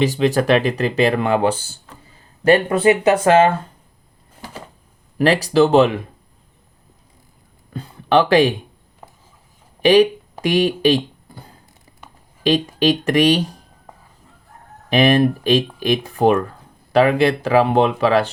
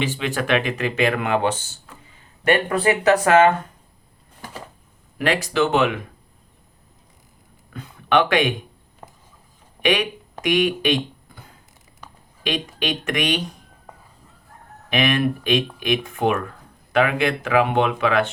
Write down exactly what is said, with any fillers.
bisbit sa thirty-three pair mga boss. Then proceed ta sa next double. Okay. eighty-eight. eight eighty-three and eight eighty-four. Target rumble para